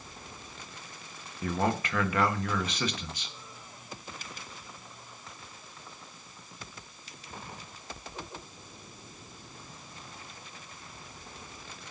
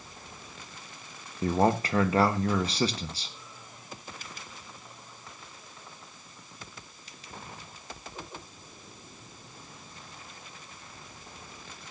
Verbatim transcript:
We won't turn down your assistance.